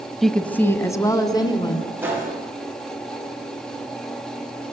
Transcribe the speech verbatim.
You could see as well as anyone.